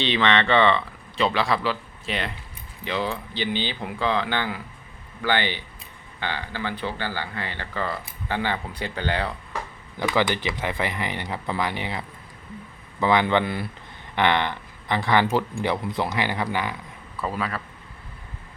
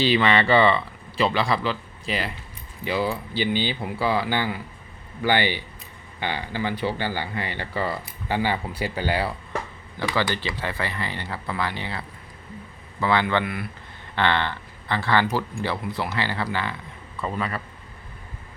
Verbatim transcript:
ที่มาก็จบแล้วครับรถแกเดี๋ยวเย็นนี้ผมก็นั่งไล่น้ำมันโชคด้านหลังให้แล้วก็ด้านหน้าผมเซตไปแล้วแล้วก็จะเก็บสายไฟให้นะครับประมาณนี้ครับประมาณวันอ่าอังคารพุธเดี๋ยวผมส่งให้นะครับนะขอบคุณมากครับ